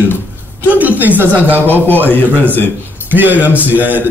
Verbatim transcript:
Don't you think that's a P L M C?